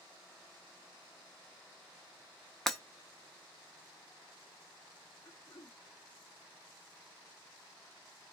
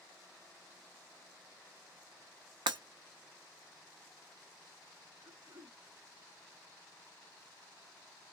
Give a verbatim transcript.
(no speech)